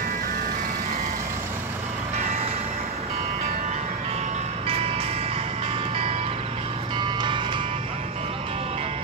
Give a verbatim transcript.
(no speech)